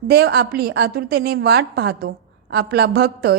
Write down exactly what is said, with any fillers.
देव आपली आतुरतेने वाट पाहतो. आपला भक्त